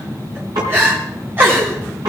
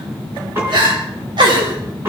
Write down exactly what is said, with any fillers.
(no speech)